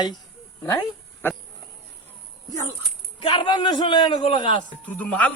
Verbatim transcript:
নাই? Yalla. Karban ne söyle yani kola gaz? Tudu mal.